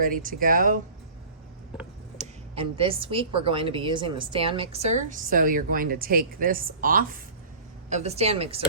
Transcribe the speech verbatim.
Ready to go. And this week we're going to be using the stand mixer. So you're going to take this off of the stand mixer.